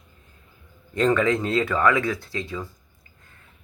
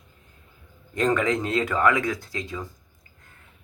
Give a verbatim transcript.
yang kalian ni itu alat kita saja.